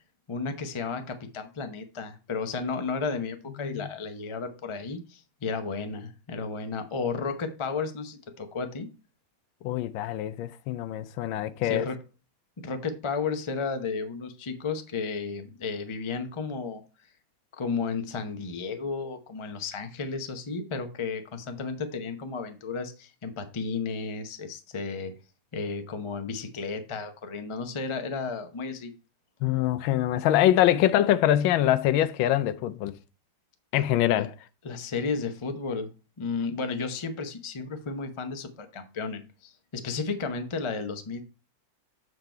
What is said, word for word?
Una que se llama Capitán Planeta, pero o sea, no, no era de mi época y la, la llegué a ver por ahí y era buena, era buena. O Rocket Powers, no sé si te tocó a ti. Uy, dale, ese sí no me suena de Sí, qué es. Ro- Rocket Powers era de unos chicos que eh, vivían como, como en San Diego, como en Los Ángeles o así, pero que constantemente tenían como aventuras en patines, este, eh, como en bicicleta, corriendo, no sé, era, era muy así. Mm, ok, no me sale. Ey, dale, ¿qué tal te parecían las series que eran de fútbol? En general. La- las series de fútbol. Mm, bueno, yo siempre, sí- siempre fui muy fan de Supercampeones, específicamente la del dos mil.